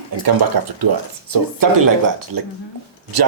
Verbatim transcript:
and come back after two hours. So something like that, like mm-hmm.